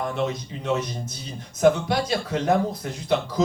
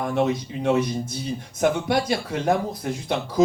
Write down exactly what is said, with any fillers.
un ori- une origine divine. Ça ne veut pas dire que l'amour, c'est juste un